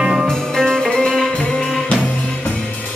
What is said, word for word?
(no speech)